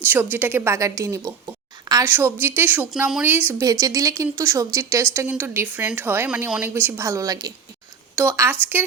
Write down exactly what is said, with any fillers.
সবজিটাকে বাগার দিয়ে নিব। আর সবজিতে শুকনা মরিচ ভেজে দিলে কিন্তু সবজির টেস্টটা কিন্তু ডিফারেন্ট হয়, মানে অনেক বেশি ভালো লাগে। তো আজকের